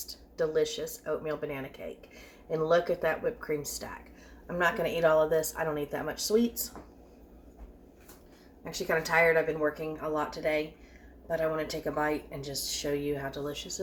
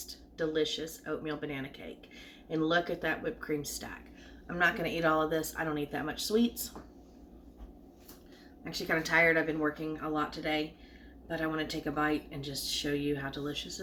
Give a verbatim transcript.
delicious oatmeal banana cake. And look at that whipped cream stack. I'm not going to eat all of this. I don't eat that much sweets. I'm actually kind of tired. I've been working a lot today, but I want to take a bite and just show you how delicious it is.